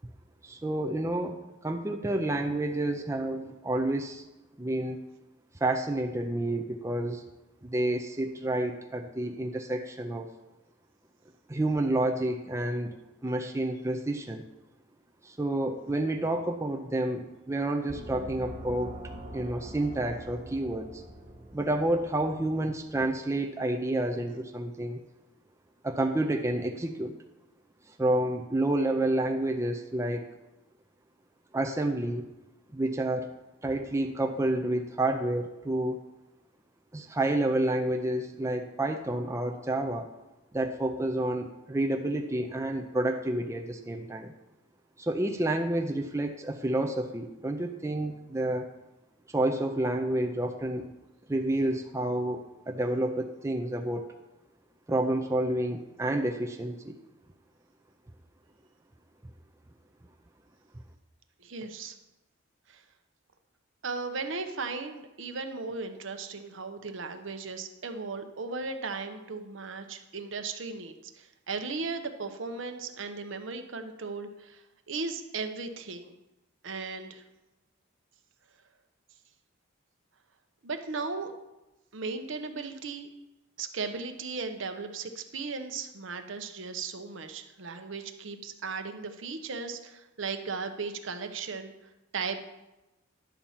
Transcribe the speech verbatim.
So, you know, computer languages have always been fascinated me because they sit right at the intersection of human logic and machine precision. So when we talk about them, we are not just talking about you know syntax or keywords, but about how humans translate ideas into something a computer can execute. From low-level languages like assembly, which are tightly coupled with hardware, to high-level languages like Python or Java that focus on readability and productivity at the same time. So each language reflects a philosophy. Don't you think the choice of language often reveals how a developer thinks about problem solving and efficiency? Yes. Uh, when I find even more interesting how the languages evolve over a time to match industry needs. Earlier, the performance and the memory control is everything, and but now maintainability, scalability, and develops experience matters just so much. Language keeps adding the features like garbage collection, type